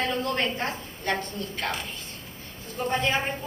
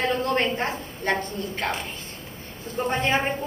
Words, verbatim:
En los noventas, la química. Sus compañeras